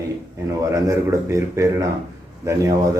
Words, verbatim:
నేను వారందరూ కూడా పేరు పేరున ధన్యవాదాలు.